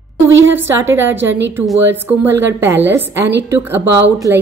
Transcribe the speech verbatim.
So we have started our journey towards Kumbhalgarh Palace, and it took about like